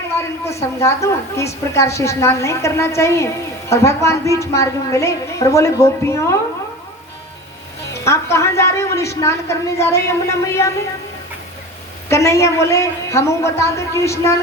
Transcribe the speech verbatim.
बार इनको समझा दूं कि इस प्रकार से स्नान नहीं करना चाहिए। और भगवान बीच मार्ग में मिले और बोले गोपियों आप कहाँ जा रहे हो? बोले स्नान करने जा रहे हैं यमुना मैया में। कन्हैया बोले हम बता दो कि स्नान